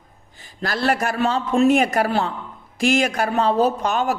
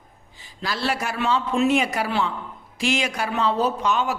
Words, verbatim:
நல்ல கர்மா, புண்ணிய கர்மா, தீய கர்மாவோ பாவ